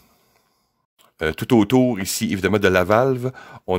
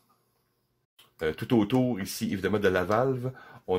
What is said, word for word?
Euh, tout autour, ici, évidemment, de la valve, on